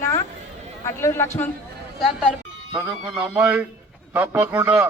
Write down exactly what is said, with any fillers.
Atluru Laxman sir తరపు చదువుకున్న అమ్మాయి తప్పకుండా